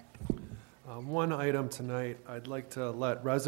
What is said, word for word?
Um, one item tonight, I'd like to let residents